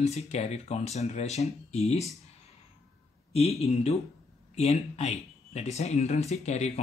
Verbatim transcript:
intrinsic carrier concentration is E into Ni. That is an intrinsic carrier concentration.